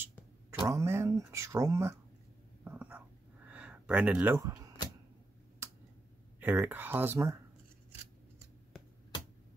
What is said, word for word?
Strawman? Stroma? I don't know. Brandon Lowe. Eric Hosmer.